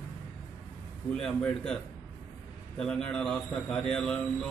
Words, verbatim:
పూలే అంబేద్కర్ తెలంగాణ రాష్ట్ర కార్యాలయంలో